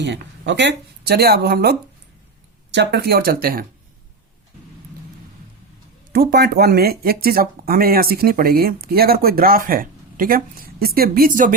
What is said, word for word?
हैं। ओके, चलिए अब हम लोग चैप्टर की ओर चलते हैं। टू पॉइंट वन में एक चीज अब हमें यहाँ सीखनी पड़ेगी कि अगर कोई ग्राफ है, ठीक है, इसके बीच जो